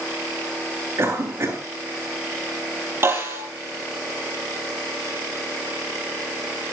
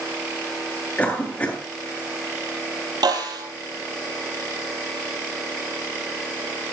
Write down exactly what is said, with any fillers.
(no speech)